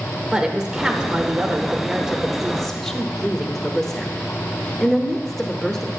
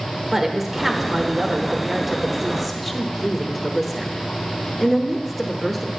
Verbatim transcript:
but it was capped by the other with a narrative that seemed especially pleasing to the listener. In the midst of a burst of